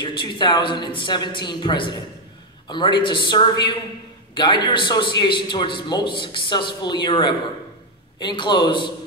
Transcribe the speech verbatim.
your two thousand seventeen president. I'm ready to serve you, guide your association towards its most successful year ever. In close,